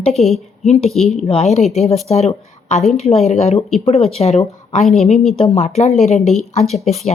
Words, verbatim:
గంటకి ఇంటికి లాయర్ అయితే వస్తారు. అదేంటి లాయర్ గారు ఇప్పుడు వచ్చారు, ఆయన ఏమీ మీతో మాట్లాడలేరండి అని చెప్పేసి